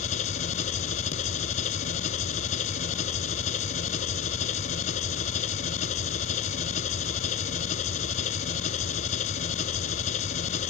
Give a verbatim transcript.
(no speech)